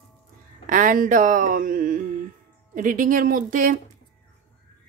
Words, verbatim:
and রিডিংয়ের মধ্যে